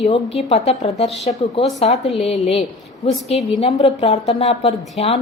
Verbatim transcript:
योग्य पथ प्रदर्शक को साथ ले ले। उसकी विनम्र प्रार्थना पर ध्यान